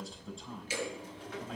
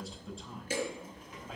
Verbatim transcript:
most of the time.